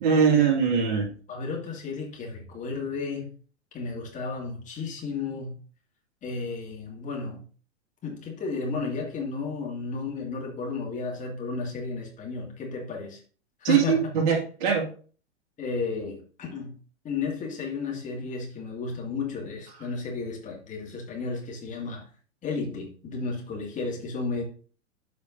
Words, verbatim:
Em, A ver, otra serie que recuerde que me gustaba muchísimo. eh, bueno, ¿qué te diré? Bueno, ya que no, no, me, no recuerdo, me voy a hacer por una serie en español. ¿Qué te parece? sí, sí, claro. Eh, en Netflix hay unas series que me gustan mucho, de, una serie de, espa- de los españoles que se llama Élite, de unos colegiales que son